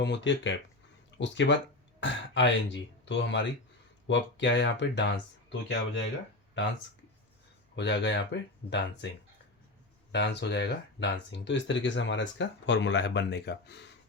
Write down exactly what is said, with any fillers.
Form होती है kept. उसके बाद आई एन जी, तो हमारी वर्ब क्या है यहाँ पे डांस, तो क्या हो जाएगा डांस हो जाएगा यहाँ पे डांसिंग, डांस हो जाएगा डांसिंग। तो इस तरीके से हमारा इसका फॉर्मूला है बनने का।